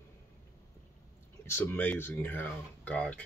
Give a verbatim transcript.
It's amazing how God can